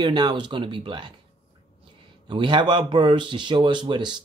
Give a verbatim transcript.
Here now is going to be black. And we have our birds to show us where the